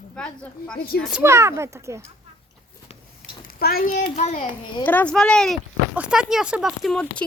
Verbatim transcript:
Bardzo kwaśne. Słabe takie. Panie Walery. Teraz Walery. Ostatnia osoba w tym odcinku.